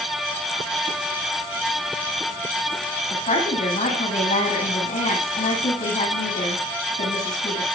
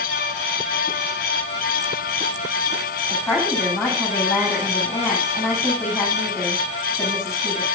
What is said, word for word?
The carpenter might have a ladder in his attic, and I think we have neither, said Missus Peter.